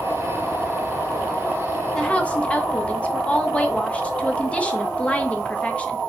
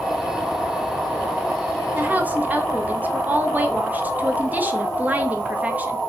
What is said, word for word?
The house and outbuildings were all whitewashed to a condition of blinding perfection.